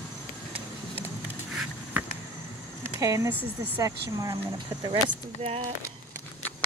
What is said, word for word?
Okay, and this is the section where I'm going to put the rest of that.